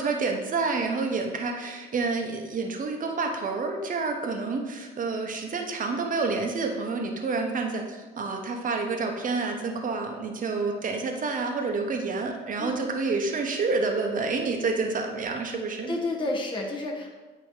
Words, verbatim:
他点赞，然后眼开演演出一个话头儿，这样可能，呃，时间长都没有联系的朋友，你突然看见，啊，他发了一个照片啊，自夸啊，你就点一下赞啊，或者留个言，然后就可以顺势地问问，诶，你最近怎么样，是不是？对对对，是，就是